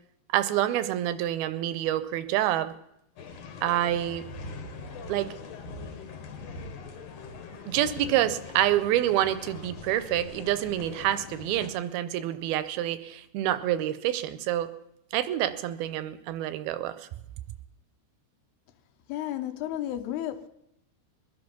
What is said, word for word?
As long as I'm not doing a mediocre job, I like just because I really want it to be perfect, it doesn't mean it has to be, and sometimes it would be actually not really efficient. So I think that's something I'm I'm letting go of. Yeah, and I totally agree